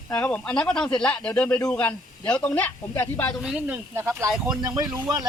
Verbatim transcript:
นะครับผมอันนั้นก็ทำเสร็จแล้วเดี๋ยวเดินไปดูกันเดี๋ยวตรงเนี้ยผมจะอธิบายตรงนี้นิดนึงนะครับหลายคนยังไม่รู้ว่า